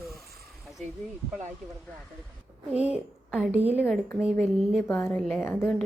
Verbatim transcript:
ഈ അടിയിൽ കിടക്കുന്ന ഈ വലിയ പാറല്ലേ അതുകൊണ്ട്